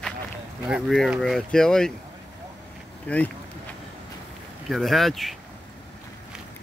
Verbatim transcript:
Right rear uh, tail light. Okay. Got a hatch.